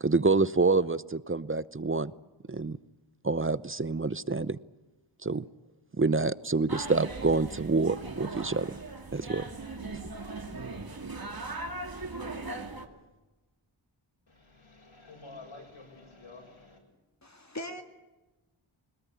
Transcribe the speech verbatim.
Because the goal is for all of us to come back to one and all have the same understanding. So we're not, so we can stop going to war with each other as well.